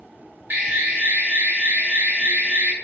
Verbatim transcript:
(no speech)